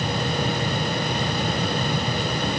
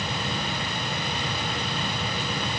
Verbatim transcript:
(no speech)